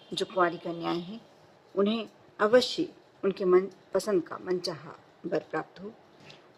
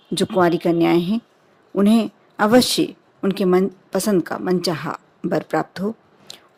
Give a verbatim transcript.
जो कुंवारी कन्याएं हैं उन्हें अवश्य उनके मन पसंद का मनचाहा वर प्राप्त हो